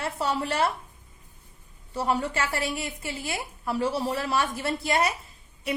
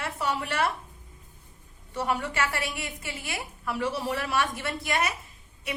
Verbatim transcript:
formula, तो हम लोग क्या करेंगे, इसके लिए हम लोग को मोलर मास गिवन किया है